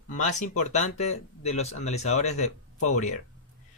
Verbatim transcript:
más importante de los analizadores de Fourier.